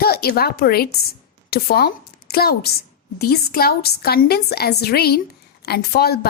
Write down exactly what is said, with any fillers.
water evaporates to form clouds. These clouds condense as rain and fall